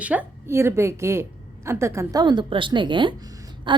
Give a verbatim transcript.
ಇರಬೇಕೇ ಅಂತಕ್ಕಂಥ ಒಂದು ಪ್ರಶ್ನೆಗೆ